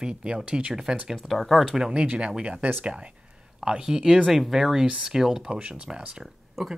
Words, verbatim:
you know, teach your defense against the dark arts. We don't need you now. We got this guy. Uh, he is a very skilled potions master. Okay.